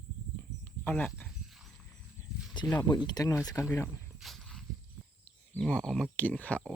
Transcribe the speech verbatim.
เอาละที่เราเบิ่งอีกจักหน่อยสักกันพี่น้องงัวออกมากินข้าว